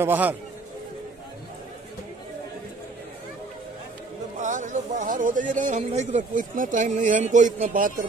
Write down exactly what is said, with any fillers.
बाहर बाहर हो जाइए ना, हम नहीं, इतना टाइम नहीं है हमको इतना बात कर